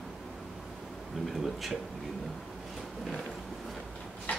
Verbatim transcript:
Let me have a check again now.